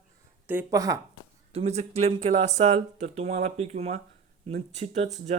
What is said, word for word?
ते पहा. तुम्ही जर क्लेम केला असाल तर तुम्हाला पीक विमा निश्चितच